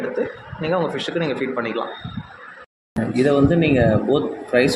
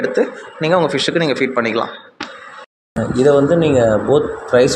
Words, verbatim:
எடுத்து நீங்கள் உங்கள் ஃபிஷ்ஷுக்கு நீங்கள் ஃபீட் பண்ணிக்கலாம். இதை வந்து நீங்கள் போத் ப்ரைஸ்